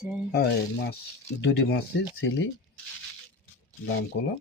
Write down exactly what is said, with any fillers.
হয় মাছ দুটি মাছই ছেলে দাম করলাম